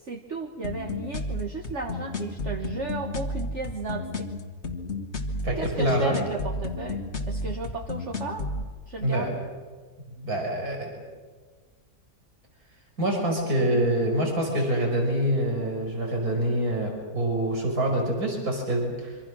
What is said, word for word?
C'est tout. Il n'y avait rien. Il y avait juste l'argent et je te le jure, aucune pièce d'identité. Qu'est-ce que je fais avec le portefeuille? Est-ce que je vais le porter au chauffeur? Je le garde? Ben... ben... Moi, je pense que moi je pense que je l'aurais donné, euh, je l'aurais donné euh, au chauffeur d'autobus parce que